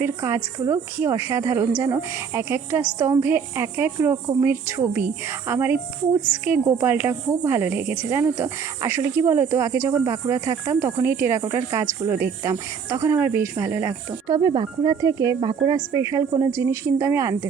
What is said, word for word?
এর কাজগুলো কি অসাধারণ জানো, এক একটা স্তম্ভে এক এক রকমের ছবি। আমার এই পুচকে গোপালটা খুব ভালো লেগেছে জানো তো। আসলে কি বলো তো, আগে যখন বাঁকুড়া থাকতাম তখন এই টেরাকোটার কাজগুলো দেখতাম, তখন আমার বেশ ভালো লাগতো। তবে বাঁকুড়া থেকে বাঁকুড়া স্পেশাল কোনো জিনিস কিন্তু আমি আনতে